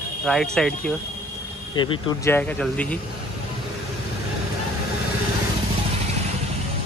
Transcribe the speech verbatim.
Right side की ओर, ये भी टूट जाएगा जल्दी ही।